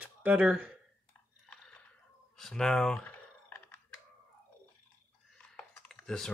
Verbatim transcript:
better. So now, get this